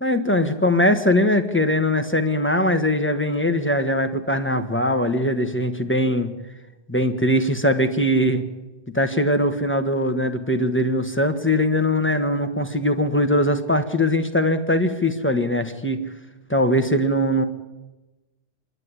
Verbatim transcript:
Ah, então, a gente começa ali, né, querendo, né, se animar, mas aí já vem ele, já, já vai pro carnaval ali, já deixa a gente bem, bem triste em saber que, que tá chegando o final do, né, do período dele no Santos e ele ainda não, né, não, não conseguiu concluir todas as partidas e a gente tá vendo que tá difícil ali, né? Acho que talvez se ele não,